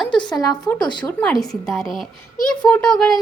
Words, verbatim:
ಒಂದು ಸಲ ಫೋಟೋಶೂಟ್ ಮಾಡಿಸಿದ್ದಾರೆ. ಈ ಫೋಟೋಗಳಲ್ಲಿ